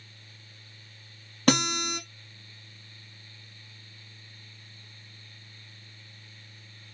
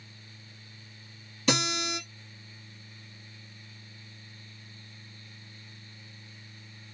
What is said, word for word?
(no speech)